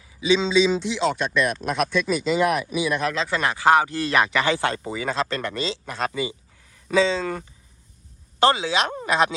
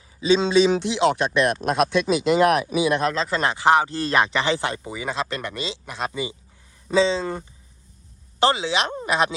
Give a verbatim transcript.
ริมริมที่ออกจากแดดนะครับเทคนิคง่ายๆนี่นะครับลักษณะข้าวที่อยากจะให้ใส่ปุ๋ยนะครับเป็นแบบนี้นะครับนี่หนึ่งต้นเหลืองนะครับ